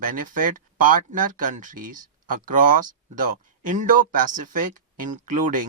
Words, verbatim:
benefit partner countries across the Indo-Pacific, including